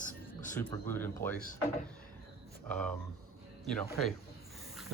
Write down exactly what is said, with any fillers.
super glued in place. Um, you know, hey,